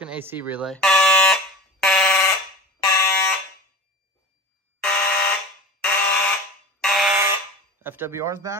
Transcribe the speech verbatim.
an A C relay. F W R's back.